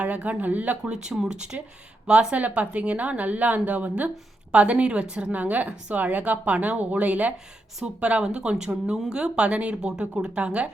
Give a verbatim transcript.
அழகாக நல்லா குளித்து முடிச்சுட்டு வாசலில் பார்த்திங்கன்னா நல்லா அந்த வந்து பதநீர் வச்சுருந்தாங்க. ஸோ அழகாக பனை ஓலையில் சூப்பராக வந்து கொஞ்சம் நுங்கு பதநீர் போட்டு கொடுத்தாங்க.